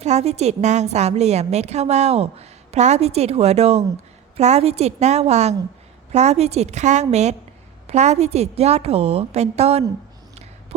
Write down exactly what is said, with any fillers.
พระพิจิตรนางสามเหลี่ยมเม็ดข้าวเม่าพระพิจิตรหัวดงพระพิจิตรหน้าวังพระพิจิตรข้างเม็ดพระพิจิตรยอดโถเป็นต้น